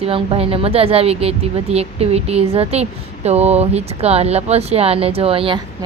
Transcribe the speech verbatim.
શિવાંગભાઈને મજા જ આવી ગઈ હતી, બધી એક્ટિવિટીઝ હતી. તો હિંચકા લપસ્યા અને જો અહીંયા